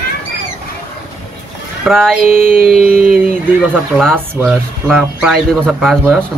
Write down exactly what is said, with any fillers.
প্রায় দুই বছর প্লাস বয়স, প্রায় দুই বছর প্লাস বয়স